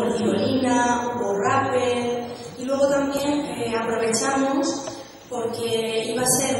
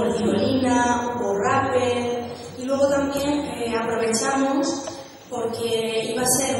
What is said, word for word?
violina o rapper, y luego también eh, aprovechamos porque iba a ser